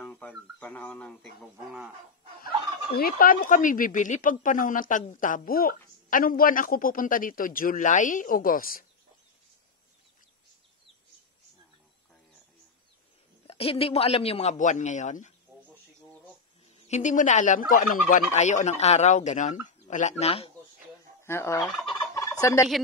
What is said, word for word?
Ang pagpanahon ng tigbubunga. Uy, paano kami bibili pag panahon ng tagtabo? Anong buwan ako pupunta dito? July, August? Ano kaya yan? Hindi mo alam yung mga buwan ngayon? August siguro. Hindi mo na alam kung anong buwan tayo, anong araw, ganon? Wala na? Oo. Sandali.